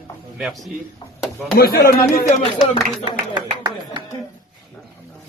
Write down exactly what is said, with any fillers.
Merci. Monsieur le ministre, monsieur le ministre.